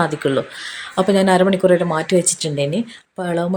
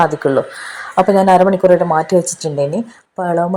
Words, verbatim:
സാധിക്കുള്ളൂ. അപ്പോൾ ഞാൻ അരമണിക്കൂറായിട്ട് മാറ്റി വെച്ചിട്ടുണ്ടേന്. അപ്പോൾ ഇളവ്